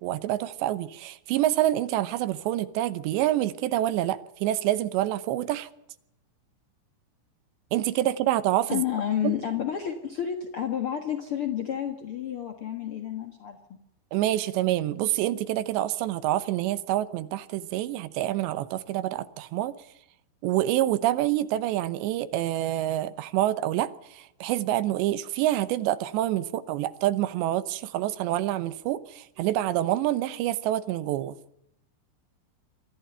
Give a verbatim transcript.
وهتبقى تحفه قوي. في مثلا انت على حسب الفرن بتاعك بيعمل كده ولا لا، في ناس لازم تولع فوق وتحت. انت كده كده هتعرفي ازاي. انا ببعت لك صورة ببعت لك صورة بتاعي وتقولي لي هو بيعمل ايه، ده انا مش عارفة. ماشي تمام. بصي انت كده كده اصلا هتعرفي ان هي استوت من تحت ازاي، هتلاقيها من على الاطراف كده بدأت تحمر. وايه، وتابعي تابعي يعني ايه آه احمرت او لا، بحيث بقى انه ايه شوفيها هتبدأ تحمر من فوق او لا. طيب ما احمرتش خلاص هنولع من فوق، هنبقى ضمننا ان هي استوت من جوه.